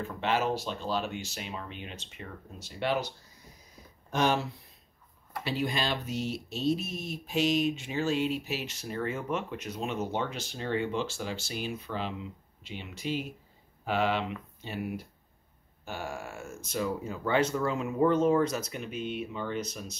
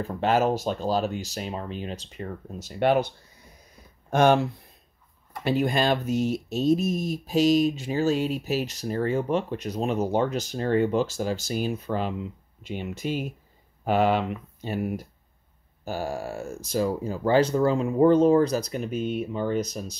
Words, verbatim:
different battles, like a lot of these same army units appear in the same battles. Um, and you have the eighty page, nearly eighty page scenario book, which is one of the largest scenario books that I've seen from G M T. Um, and uh, so, you know, Rise of the Roman Warlords, that's going to be Marius and